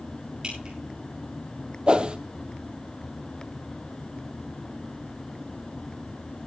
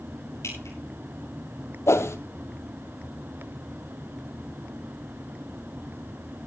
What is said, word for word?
(no speech)